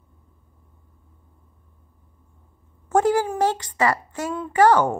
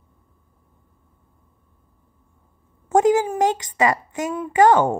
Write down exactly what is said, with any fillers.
What even makes that thing go?